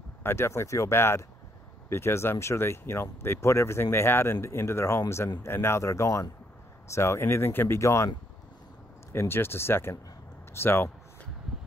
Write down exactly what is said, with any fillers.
I definitely feel bad, because I'm sure they, you know, they put everything they had in, into their homes, and, and now they're gone. So anything can be gone in just a second. So